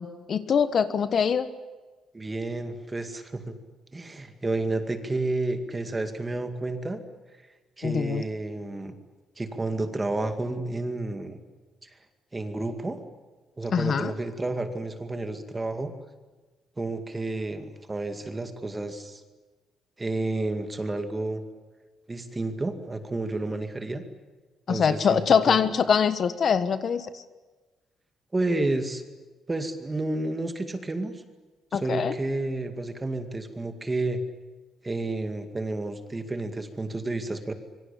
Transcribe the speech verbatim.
¿Y tú, qué- cómo te ha ido? Bien, pues imagínate que, que sabes que me he dado cuenta Dime. que, que cuando trabajo en, en grupo, o sea, cuando tengo Ajá. que trabajar con mis compañeros de trabajo, como que a veces las cosas em, son algo distinto a como yo lo manejaría. O sea, Entonces cho- siento chocan, que, chocan entre ustedes, es lo que dices. pues, pues no, no, no es que choquemos, Ok. solo que básicamente es como que em, tenemos diferentes puntos de vista para